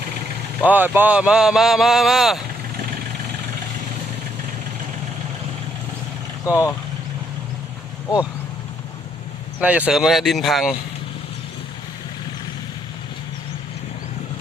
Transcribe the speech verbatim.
ไปไปมามามามาก็โอ้น่าจะเสริมตรงนี้ดินพัง